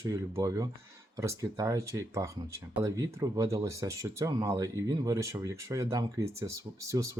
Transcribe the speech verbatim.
любов'ю, розквітаючи і пахнучи. Але вітру видалося, що цього мало, і він вирішив, якщо я дам квітці всю свою